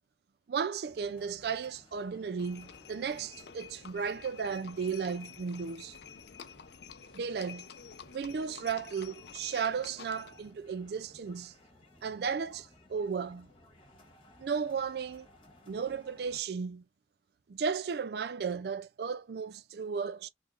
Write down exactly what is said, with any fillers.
One second the sky is ordinary, the next it's brighter than daylight windows. Daylight. Windows rattle, shadows snap into existence, and then it's over. No warning, no repetition, just a reminder that Earth moves through a